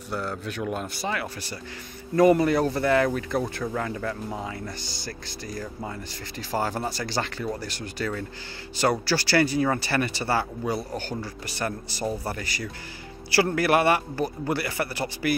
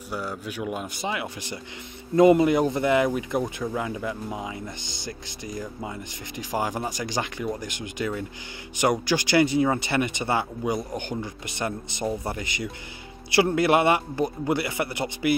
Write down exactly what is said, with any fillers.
the visual line of sight officer. Normally over there we'd go to around about minus sixty or minus fifty-five, and that's exactly what this was doing. So just changing your antenna to that will one hundred percent solve that issue. Shouldn't be like that, but will it affect the top speed?